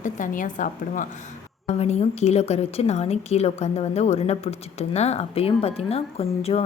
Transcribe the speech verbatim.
தனியாக சாப்பிடுவான். அவனையும் கீழே உட்கார வச்சு நானும் கீழே உட்காந்து வந்து உருண்டை பிடிச்சிட்டு இருந்தேன். அப்பயும் பார்த்திங்கன்னா கொஞ்சம்